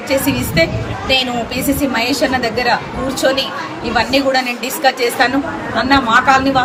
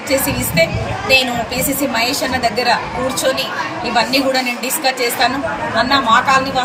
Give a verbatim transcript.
చేసి ఇస్తే నేను పిసిసి మహేష్ అన్న దగ్గర కూర్చొని ఇవన్నీ కూడా నేను డిస్కస్ చేస్తాను. అన్న మా కాలనీ